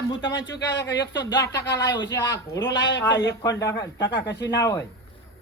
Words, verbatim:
હું તમને શું કહેવાય કે એકસો દસ ટકા લાવ્યો છે આ ઘોડો લાવ્યો એકસો ટકા કશી ના હોય